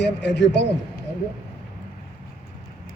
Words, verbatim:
Andrea Bollender. Andrea.